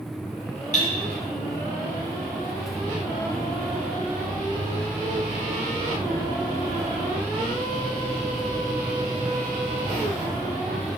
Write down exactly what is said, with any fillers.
(no speech)